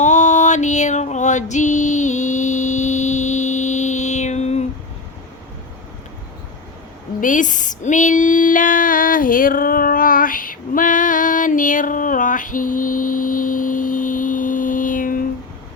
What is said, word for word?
الرجيم بسم الله الرحمن الرحيم